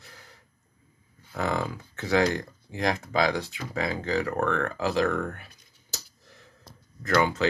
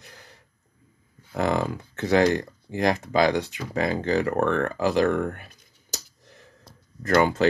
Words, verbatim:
Um, because I you have to buy this through Banggood or other drone places.